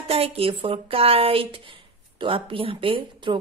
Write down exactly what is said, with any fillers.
है, K for kite, तो आप यहाँ पे थ्रो